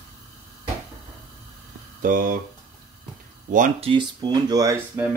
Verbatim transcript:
तो one teaspoon जो है इसमें